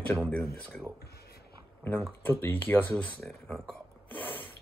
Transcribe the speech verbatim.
めっちゃ飲んでるんですけど、なんかちょっといい気がするっすね、なんか。